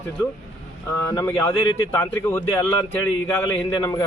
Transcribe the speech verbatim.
ನಮಗೆ ಯಾವುದೇ ರೀತಿ ತಾಂತ್ರಿಕ ಹುದ್ದೆ ಅಲ್ಲ ಅಂತ ಹೇಳಿ ಈಗಾಗಲೇ ಹಿಂದೆ ನಮಗೆ